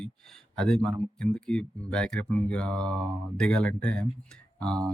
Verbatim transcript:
అదే మనం కిందకి బ్యాక్ ఆహ్, దిగాలంటే ఆహ్